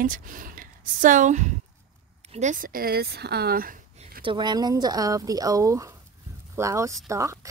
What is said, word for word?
So this is uh, the remnant of the old flower stalk.